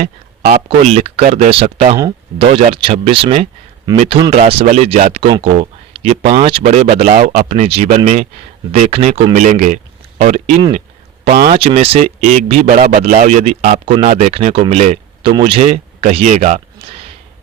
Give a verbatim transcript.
आपको लिखकर दे सकता हूं, दो हज़ार छब्बीस में मिथुन राशि वाले जातकों को ये पांच बड़े बदलाव अपने जीवन में देखने को मिलेंगे। और इन पांच में से एक भी बड़ा बदलाव यदि आपको ना देखने को मिले तो मुझे कहिएगा।